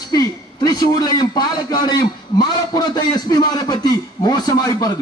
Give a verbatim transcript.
തൃശൂരിലെയും പാലക്കാടെയും മലപ്പുറത്തെ എസ് പിമാരെ പറ്റി മോശമായി പറഞ്ഞു.